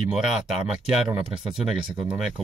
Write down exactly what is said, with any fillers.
Morata a macchiare una prestazione che secondo me